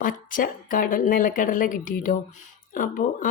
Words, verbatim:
പച്ച കടൽ നിലക്കടല കിട്ടിയിട്ടോ. അപ്പോൾ